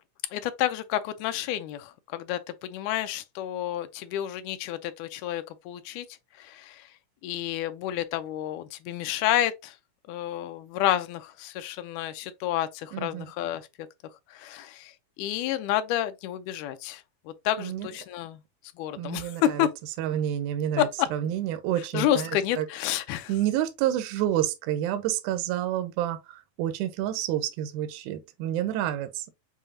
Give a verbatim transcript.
Это так же, как в отношениях, когда ты понимаешь, что тебе уже нечего от этого человека получить, и более того, он тебе мешает, э, в разных совершенно ситуациях, в Мгм. разных аспектах, и надо от него бежать. Вот так же Мне ка точно с городом. мне нравится сравнение, мне нравится сравнение. Очень, Жестко, знаешь, нет? так не то что жестко, я бы сказала бы, очень философски звучит. Мне нравится.